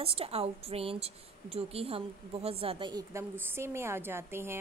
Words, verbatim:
just out range, जो कि हम बहुत ज़्यादा एकदम गुस्से में आ जाते हैं